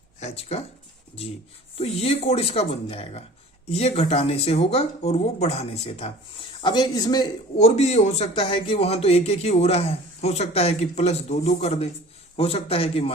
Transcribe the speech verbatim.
H का जी, तो ये कोड इसका बन जाएगा। ये घटाने से होगा और वो बढ़ाने से था। अब एक इसमें और भी हो सकता है कि वहां तो एक एक ही हो रहा है, हो सकता है कि प्लस दो दो कर दे, हो सकता है कि